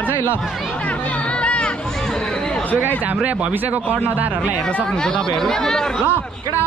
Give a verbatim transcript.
ल so guys हाम्रो भविष्यको कर्णधारहरूलाई हेर्न सक्नुहुन्छ तपाईहरु ल केटा